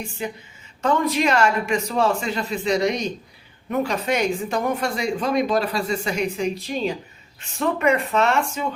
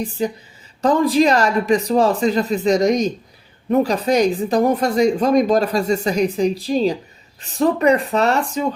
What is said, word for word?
Pão de alho, pessoal, vocês já fizeram aí? Nunca fez? Então vamos fazer, vamos embora fazer essa receitinha. Super fácil,